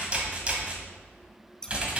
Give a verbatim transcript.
(no speech)